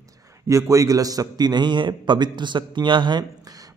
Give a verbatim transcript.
ये कोई गलत शक्ति नहीं है, पवित्र शक्तियाँ हैं।